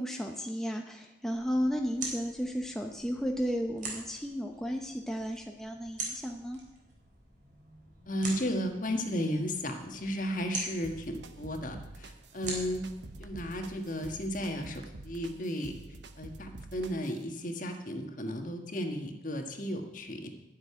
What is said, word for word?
手机呀，然后那您觉得就是手机会对我们的亲友关系带来什么样的影响呢？嗯，这个关系的影响其实还是挺多的。嗯，就拿这个现在呀、手机对呃大部分的一些家庭可能都建立一个亲友群，